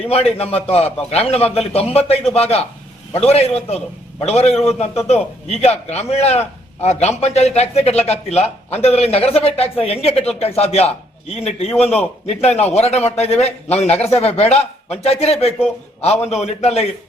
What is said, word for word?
ಮಾಡಿ ನಮ್ಮ ಗ್ರಾಮೀಣ ಭಾಗದಲ್ಲಿ ತೊಂಬತ್ತೈದು ಭಾಗ ಬಡವರೇ ಇರುವಂತದ್ದು ಬಡವರು ಇರುವಂತದ್ದು ಈಗ ಗ್ರಾಮೀಣ ಗ್ರಾಮ ಪಂಚಾಯತಿ ಟ್ಯಾಕ್ಸ್ ಕಟ್ಟಲಕ್ಕೆ ಆಗ್ತಿಲ್ಲ ಅಂತದ್ರಲ್ಲಿ ನಗರಸಭೆ ಟ್ಯಾಕ್ಸ್ ಹೆಂಗೆ ಕಟ್ಟಲಿಕ್ಕೆ ಸಾಧ್ಯ? ಈ ನಿಟ್ಟು ಈ ಒಂದು ನಿಟ್ಟಿನಲ್ಲಿ ನಾವು ಹೋರಾಟ ಮಾಡ್ತಾ ಇದ್ದೇವೆ. ನಮಗೆ ನಗರಸಭೆ ಬೇಡ, ಪಂಚಾಯತಿನೇ ಬೇಕು. ಆ ಒಂದು ನಿಟ್ಟಿನಲ್ಲಿ